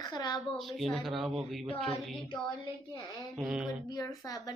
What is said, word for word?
खराब हो गई, स्किन खराब हो गई बच्चों की। डॉल लेके आए